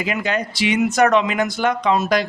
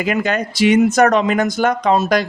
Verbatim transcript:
second काय, चीनचा डॉमिनन्सला counter